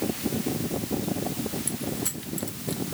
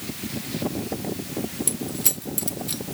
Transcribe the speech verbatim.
(no speech)